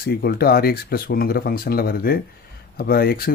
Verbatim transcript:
Equal to RX plus ஒன்றுங்கிற ஃபங்க்ஷனில் வருது. அப்போ எக்ஸு